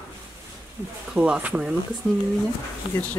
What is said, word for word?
Классные. Ну-ка, сними меня. Держи.